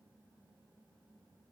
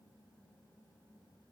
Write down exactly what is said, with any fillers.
(no speech)